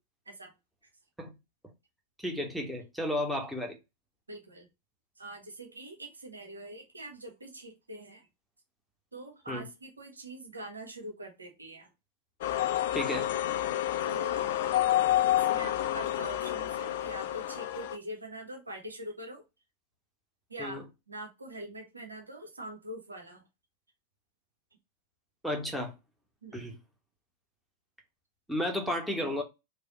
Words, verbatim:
ऐसा। ठीक है ठीक है, चलो अब आपकी बारी। बिल्कुल। अ, जैसे कि एक सिनेरियो है कि आप जब भी छींकते हैं तो हम्म। पास की कोई चीज गाना शुरू कर देती है। ठीक है। तो इसमें आप मतलब ऑप्शन है कि आप तो छींक के डीजे बना दो और पार्टी शुरू करो, या हम्म। नाक को हेलमेट पहना दो साउंड प्रूफ वाला। अच्छा, हम्म। मैं तो पार्टी करूंगा।